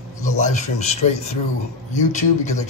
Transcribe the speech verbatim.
the live stream straight through YouTube because I